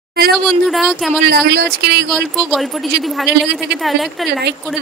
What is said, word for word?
Hello বন্ধুরা, কেমন লাগলো আজকের এই গল্প? গল্পটি যদি ভালো লেগে থাকে তাহলে একটা লাইক করে